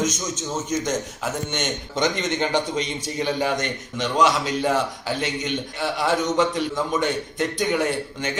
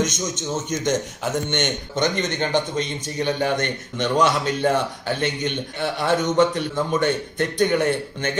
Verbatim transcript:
പരിശോധിച്ച് നോക്കിയിട്ട് അതിന് പ്രതിവിധി കണ്ടെത്തുകയും ചെയ്യലല്ലാതെ നിർവാഹമില്ല. അല്ലെങ്കിൽ ആ രൂപത്തിൽ നമ്മുടെ തെറ്റുകളെ